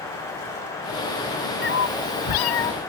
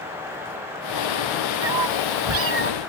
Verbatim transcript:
(no speech)